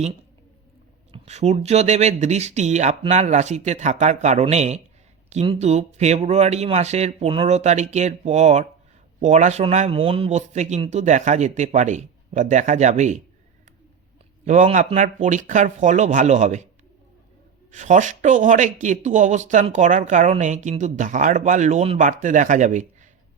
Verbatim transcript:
সূর্যদেবের দৃষ্টি আপনার রাশিতে থাকার কারণে কিন্তু ফেব্রুয়ারি মাসের পনেরো তারিখের পর পড়াশোনায় মন বসতে কিন্তু দেখা যেতে পারে বা দেখা যাবে, এবং আপনার পরীক্ষার ফলও ভালো হবে। ষষ্ঠ ঘরে কেতু অবস্থান করার কারণে কিন্তু ধার বা লোন বাড়তে দেখা যাবে।